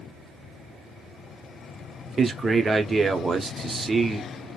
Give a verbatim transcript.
His great idea was to see